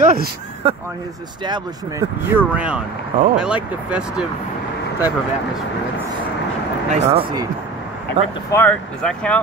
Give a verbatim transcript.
Yes. On his establishment year-round. Oh. I like the festive type of atmosphere. It's nice oh. to see. I ripped the fart. Does that count?